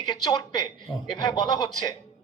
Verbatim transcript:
চোট পেয়ে এভাবে বলা হচ্ছে